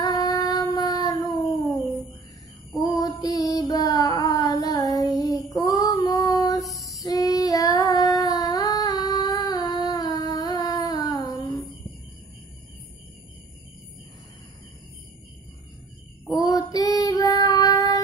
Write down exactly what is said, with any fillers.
amanu kutiba alaikumus siyam kutiba